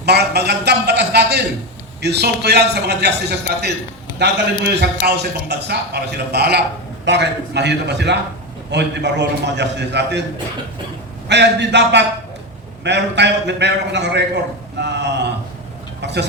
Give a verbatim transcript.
Magandang batas natin. Insulto yan sa mga justices natin. Dadalhin mo yung isang tao sa ibang bansa para silang bahala. Bakit? Mahirap ba sila? O hindi marunong mga justices natin? Kaya hindi dapat meron tayo, meron ako ng record na